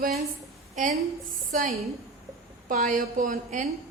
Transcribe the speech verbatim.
n sine pi upon n